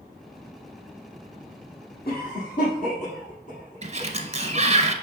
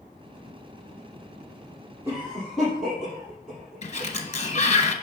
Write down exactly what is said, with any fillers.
(no speech)